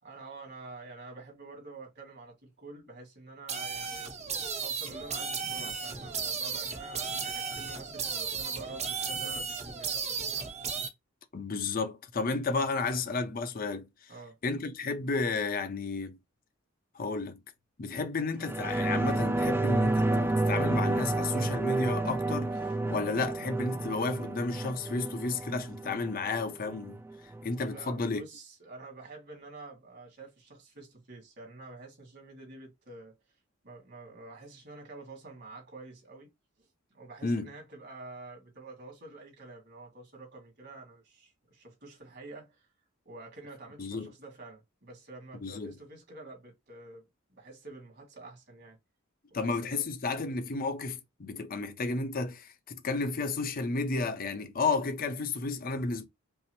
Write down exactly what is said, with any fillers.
انا اه انا يعني انا بحب برضه اتكلم على طول كول، بحس ان انا يعني اوصل اللي انا عايزه بسرعه، عشان الموضوع بقى ان انا يعني اكتب مسج وانا بره وكده بيكون يعني. بالظبط. طب انت بقى، انا عايز اسالك بقى سؤال. اه. انت بتحب يعني، هقول لك، بتحب ان انت تتع... يعني عامه تحب ان انت تتعامل مع الناس على السوشيال ميديا اكتر، ولا لا تحب ان انت تبقى واقف قدام الشخص فيس تو فيس كده عشان تتعامل معاه وفاهم؟ انت لا بتفضل ايه؟ بص، انا بحب ان انا ابقى شايف الشخص فيس تو فيس، يعني انا بحس ان السوشيال ميديا دي بت ما ما ما بحسش ان انا كده بتواصل معاه كويس قوي، وبحس ان امم. هي بتبقى بتبقى تواصل اي كلام، اللي هو تواصل رقمي كده، انا مش مش شفتوش في الحقيقه، واكني ما اتعاملتش مع بالظبط. الشخص ده فعلا. بس لما بتبقى فيس بالظبط. تو فيس كده لا بت بحس بالمحادثه احسن يعني. طب ما وبحس ان بتحسش ساعات ان في مواقف بتبقى محتاج ان انت تتكلم فيها سوشيال ميديا؟ يعني اه كده كده الفيس تو فيس انا بالنسبه